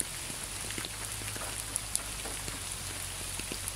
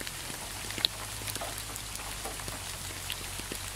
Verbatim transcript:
(no speech)